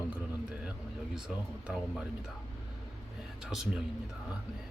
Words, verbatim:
그러는데 여기서 따온 말입니다. 네, 차수명입니다. 네,